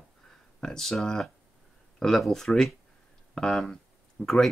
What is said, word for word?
That's uh, a level three. Um, great